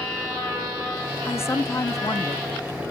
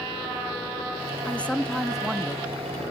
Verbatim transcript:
I sometimes wonder